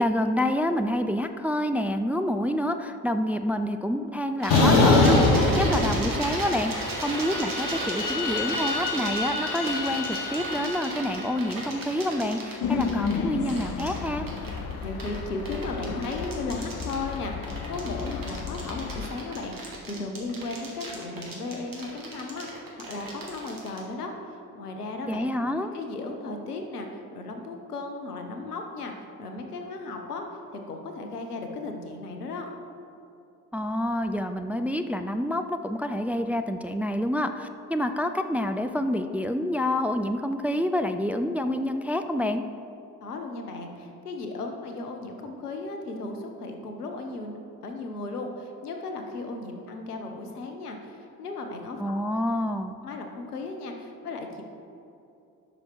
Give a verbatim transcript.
Là gần đây á, mình hay bị hắt hơi nè, ngứa mũi nữa, đồng nghiệp mình thì cũng than là khó thở luôn, nhất là vào buổi sáng á bạn. Không biết là các cái triệu chứng diễn hô hấp này á, nó có liên quan trực tiếp đến ờ, cái nạn ô nhiễm không khí không bạn? Hay là còn cái nguyên nhân nào khác ha? Vậy thì triệu chứng mà bạn thấy như là hắt hơi nè, khó mũi hoặc là khó thở vào buổi sáng các bạn thì thường liên quan đến các loại bệnh vê en hai chấm năm á, hoặc là bóng ở ngoài trời nữa đó. Ngoài ra đó Vậy bạn, hả? mấy cái dị ứng thời tiết nè, rồi lông thú cưng hoặc là nấm mốc nha, rồi mấy cái hóa học á thì cũng có thể gây ra được cái tình trạng này nữa đó. Ồ, giờ mình mới biết là nấm mốc nó cũng có thể gây ra tình trạng này luôn á. Nhưng mà có cách nào để phân biệt dị ứng do ô nhiễm không khí với lại dị ứng do nguyên nhân khác không bạn? Có luôn nha bạn. Cái dị ứng mà do ô nhiễm không khí á, thì thường xuất hiện cùng lúc ở nhiều ở nhiều người luôn, nhất á là khi ô nhiễm tăng cao vào buổi sáng nha. Nếu mà bạn ở Ồ. phòng máy lọc không khí á nha, với lại